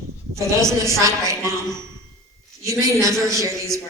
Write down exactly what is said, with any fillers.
For those in the front right now, you may never hear these words.